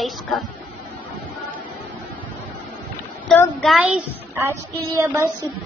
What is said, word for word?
इसका। तो गाइस आज के लिए बस